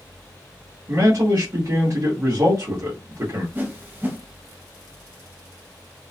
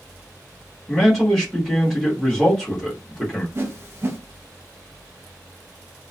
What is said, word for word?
Mantelish began to get results with it. The